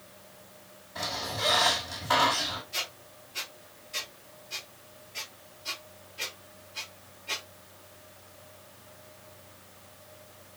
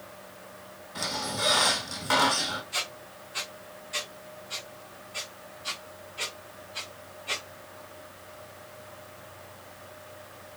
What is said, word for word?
(no speech)